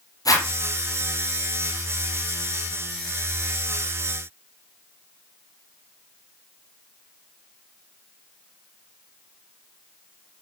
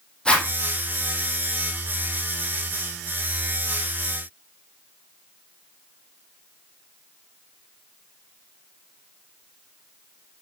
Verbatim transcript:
(no speech)